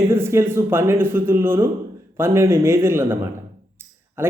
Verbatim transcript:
Major scales పన్నెండు శృతుల్లోనూ పన్నెండు మేజర్లు అన్నమాట. అలాగే